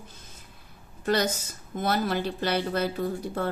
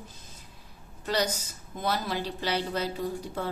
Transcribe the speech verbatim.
plus one multiplied by two to the power